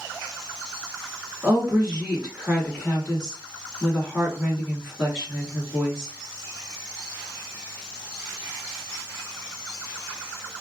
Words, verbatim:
"Oh, Brigitte," cried the Countess, with a heart-rending inflection in her voice.